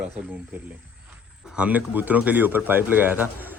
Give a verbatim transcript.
ऐसा घूम फिर ले। हमने कबूतरों के लिए ऊपर पाइप लगाया था